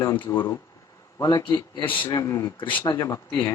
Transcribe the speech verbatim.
उनकी गुरु बोला कि ये श्री कृष्ण जो भक्ति है